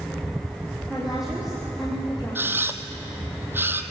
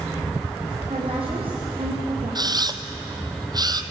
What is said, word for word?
for letters and programs.